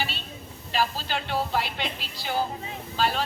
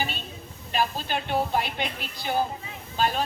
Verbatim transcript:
డబ్బుతోటో భయపెట్టించో బలవంతం